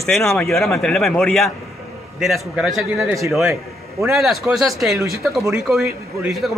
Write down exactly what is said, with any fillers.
Ustedes nos van a ayudar a mantener la memoria de las cucarachas llenas de Siloé. Una de las cosas que Luisito Comunica, Luisito Comunica